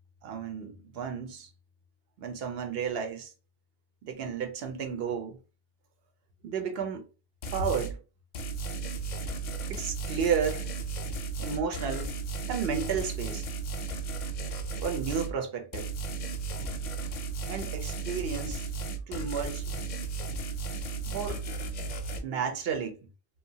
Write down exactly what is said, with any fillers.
I mean, once when someone realize they can let something go, they become powered. It's clear, emotional, and mental space for new perspective and experience to emerge more naturally.